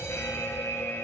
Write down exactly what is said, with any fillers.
(no speech)